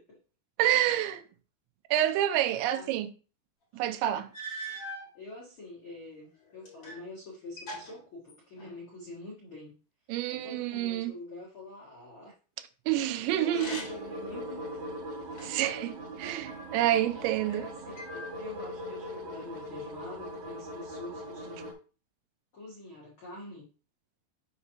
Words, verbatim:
Eu também, assim, pode falar. Eu, assim, é, eu falo, mãe, eu sou fresca por sua culpa, porque minha mãe cozinha muito bem. Aí quando eu como em outro Hum. lugar, eu falo, ah, poxa. Ah, entendo. É assim, eu gosto de ajudar na feijoada, porque as pessoas costumam cozinhar a carne